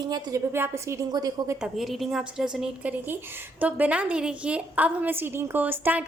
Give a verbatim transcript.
है, तो जब भी आप इस रीडिंग को देखोगे तब ये रीडिंग आपसे रेजोनेट करेगी। तो बिना देरी किए अब हम इस रीडिंग को स्टार्ट